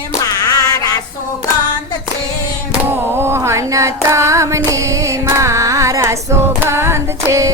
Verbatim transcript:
મારા સોગંદ છે મોહન તમને મારા સોગંદ છે.